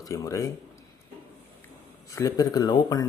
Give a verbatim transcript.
முறை. சில பேருக்கு லவ் பண்ணி